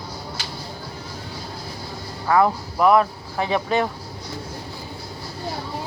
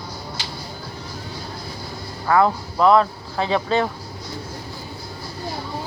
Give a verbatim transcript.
เอาบอลขยับเร็ว